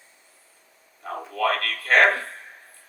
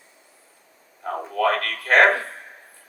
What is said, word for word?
Now, why do you care?